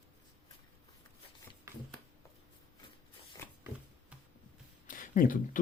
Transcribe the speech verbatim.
Ні, тут